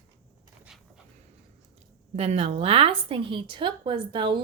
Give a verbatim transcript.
Then the last thing he took was the